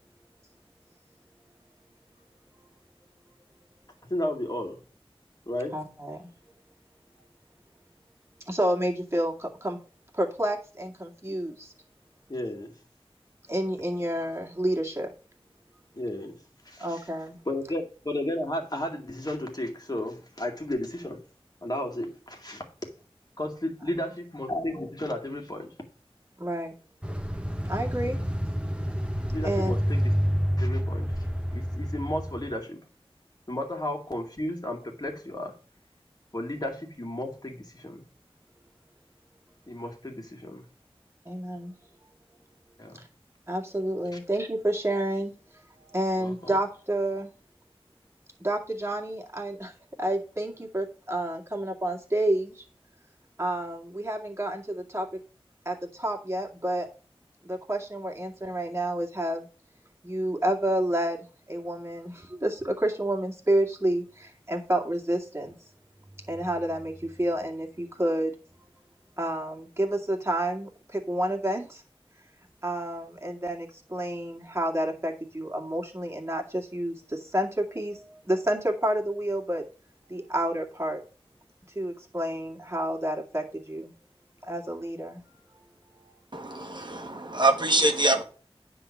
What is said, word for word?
I think that would be all, right? Okay. So it made you feel com- com- perplexed and confused. Yes. In in your leadership. Yes. Okay. But again, but again, I had I had a decision to take, so I took the decision, and that was it. Because leadership must take decision at every point. Right. I agree. Leadership and... must take decision at every point. It's, it's a must for leadership. No matter how confused and perplexed you are, for leadership you must take decision. You must take decision. Amen. Yeah. Absolutely. Thank you for sharing. And uh-huh. Doctor Doctor Johnny, I I thank you for uh, coming up on stage. Um, we haven't gotten to the topic at the top yet, but the question we're answering right now is: have you ever led a woman, a Christian woman, spiritually and felt resistance? And how did that make you feel? And if you could um, give us a time, pick one event, um, and then explain how that affected you emotionally, and not just use the centerpiece, the center part of the wheel, but the outer part to explain how that affected you as a leader. I appreciate the opportunity.